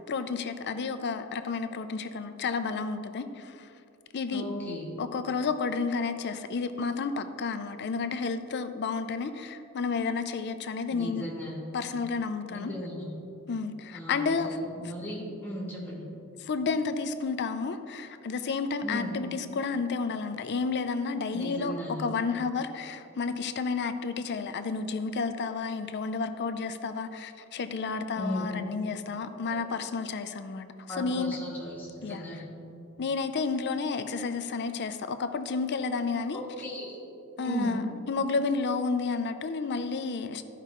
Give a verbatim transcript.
Protein shake. అది ఒక రకమైన ప్రోటీన్ షేక్ అనమాట. చాలా బలం ఉంటది. ఇది ఓకే. ఒక్కొక్క రోజు ఒక్కో డ్రింక్ అనేది చేస్తా. ఇది మాత్రం పక్కా అనమాట. ఎందుకంటే హెల్త్ బావుంటేనే మనం ఏదైనా చెయ్యొచ్చు అనేది నేను నిజంగానే. పర్సనల్‌గా నమ్ముతాను. నిజంగానే. హ్మ్. ఆ! అండ్ మరి హ్మ్. చెప్పండి. ఫుడ్ ఎంత తీసుకుంటామో అట్ ద సేమ్ టైమ్ హ్మ్. యాక్టివిటీస్ కూడా అంతే ఉండాలంట. ఏం లేదన్నా డైలీలో ఒక నిజంగానే. 1 అవర్ మనకిష్టమైన యాక్టివిటీ చేయాలి. అది నువ్వు జిమ్‌కెళ్తావా, ఇంట్లో ఉండి వర్కౌట్ చేస్తావా, షటిల్ ఆడతావా, హ్మ్. రన్నింగ్ చేస్తావా, మన పర్సనల్ చాయిస్ అనమాట. సో, మన నేను పర్సనల్ చాయిస్ యాహ్! నిజంగానే. నేనైతే ఇంట్లోనే ఎక్సర్‌సైజెస్ అనేవి చేస్తా. ఒకప్పుడు జిమ్‌కెళ్ళేదాన్ని గానీ ఓకే. హ్మ్. ఆహ్, హిమోగ్లోబిన్ లో ఉంది అన్నట్టు నేను మళ్ళీ